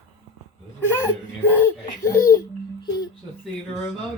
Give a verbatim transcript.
It's a theater of emotion.